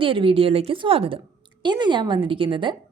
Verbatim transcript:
പുതിയൊരു വീഡിയോയിലേക്ക് സ്വാഗതം. ഇന്ന് ഞാൻ വന്നിരിക്കുന്നത്